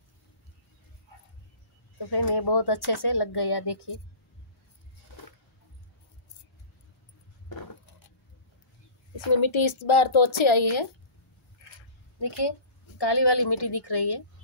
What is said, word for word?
तो फ्रेंड ये बहुत अच्छे से लग गया, देखिए। इसमें मिट्टी इस बार तो अच्छी आई है, देखिए काली वाली मिट्टी दिख रही है।